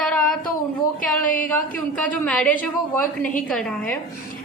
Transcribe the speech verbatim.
रहा तो वो क्या लगेगा कि उनका जो मैरिज है वो वर्क नहीं कर रहा है।